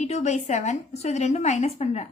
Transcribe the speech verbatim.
Two by seven. So இது ரெண்டும் minus பண்ணுறேன்.